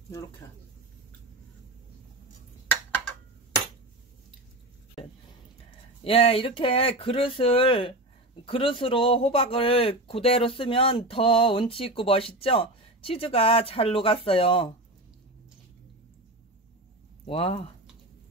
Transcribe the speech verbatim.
요렇게. 예, 이렇게 그릇을 그릇으로 호박을 그대로 쓰면 더 운치 있고 멋있죠? 치즈가 잘 녹았어요. 와.